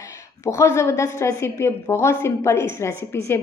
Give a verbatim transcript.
बहुत ज़बरदस्त रेसिपी है, बहुत सिंपल। इस रेसिपी से